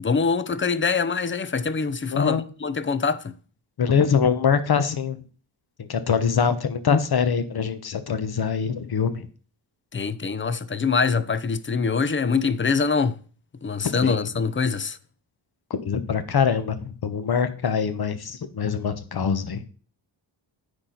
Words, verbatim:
Vamos, vamos trocando ideia mais aí. Faz tempo que a gente não se fala. Vamos Vamos, manter contato. beleza, vamos marcar sim. Tem que atualizar, tem muita série aí pra gente se atualizar aí, filme. Tem, tem. Nossa, tá demais a parte de streaming hoje. É muita empresa não lançando, Sim, lançando coisas. coisa pra caramba. Vamos marcar aí mais, mais umas causas aí.